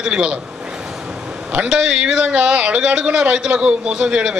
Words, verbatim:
ఇవాళ అంటే ఈ విధంగా అడుగడుగున రైతులకు మోసం చేయడమే.